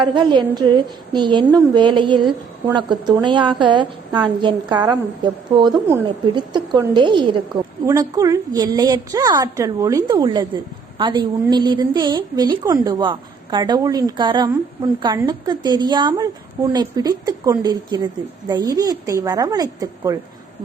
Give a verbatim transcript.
என்று நீ எண்ணும் வேளையில் உனக்கு துணையாக நான் என் கரம் எப்போதும் உன்னை பிடித்து கொண்டே இருக்கும். உனக்குள் எல்லையற்ற ஆற்றல் ஒளிந்து உள்ளது. அதை உன்னிலிருந்தே வெளிக்கொண்டு வா. கடவுளின் கரம் உன் கண்ணுக்கு தெரியாமல் உன்னை பிடித்து கொண்டிருக்கிறது. தைரியத்தை வரவழைத்துக்கொள்.